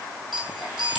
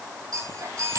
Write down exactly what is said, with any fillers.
(no speech)